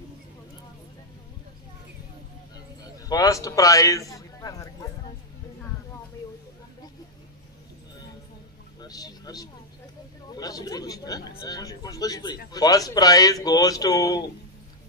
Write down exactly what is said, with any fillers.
first prize first prize goes to